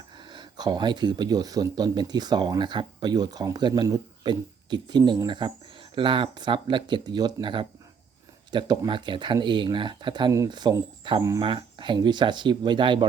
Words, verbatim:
ขอให้ถือประโยชน์ส่วนตนเป็นที่สองนะครับประโยชน์ของเพื่อนมนุษย์เป็นกิจที่หนึ่งนะครับลาภทรัพย์และเกียรติยศนะครับจะตกมาแก่ท่านเองนะถ้าท่านทรงธรรมะแห่งวิชาชีพไว้ได้บ